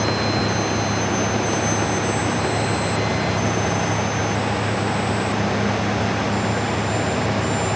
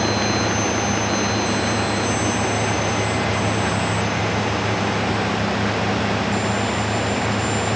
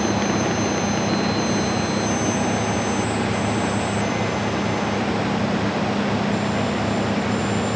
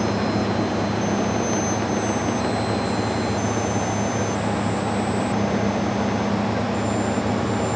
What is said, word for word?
(no speech)